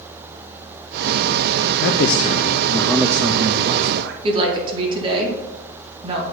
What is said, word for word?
Happy sir, Muhammad Samhan. You'd like it to be today? No.